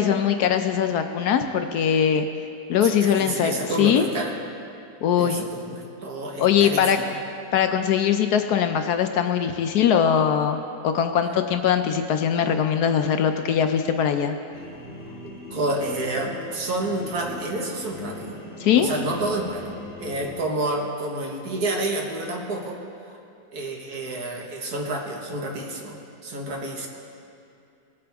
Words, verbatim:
son muy caras esas vacunas porque luego sí suelen ser, ¿sí? Uy, oye, ¿y para, para conseguir citas con la embajada está muy difícil o, o con cuánto tiempo de anticipación me recomiendas hacerlo tú que ya fuiste para allá? Eh, son rápidos, en eso son rápidos. ¿Sí? O sea, no todo es bueno. Eh, como, como el día de ellos, pero tampoco, eh, eh, son rápidos, son rapidísimos, son rapidísimos.